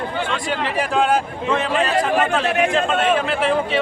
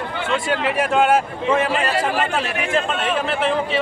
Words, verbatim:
social media દ્વારા તો એમાં એક્શન તો લીધી છે, પણ અમે તો એવું